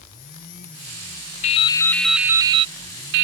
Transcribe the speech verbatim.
(no speech)